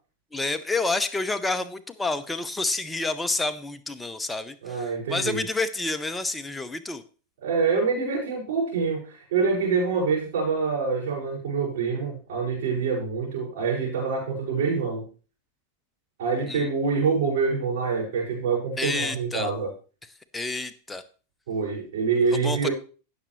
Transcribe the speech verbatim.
Lembro. Eu acho que eu jogava muito mal, que eu não conseguia avançar muito, não, sabe? Ah, Mas eu me entendi. divertia mesmo assim no jogo. E tu? É, eu me diverti um pouquinho. Eu lembro que teve uma vez que eu tava jogando com meu primo, aí eu não entendia muito, aí a gente tava na conta do meu irmão. Aí ele Hum. pegou e roubou meu irmão na época, aí teve uma confusão aqui em Eita, casa. eita. Foi. Ele, ele Roubou uma, pa- viveu.